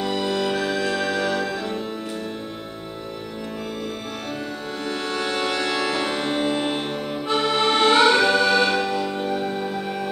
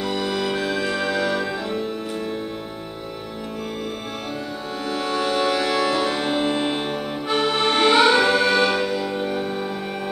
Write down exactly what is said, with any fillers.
(no speech)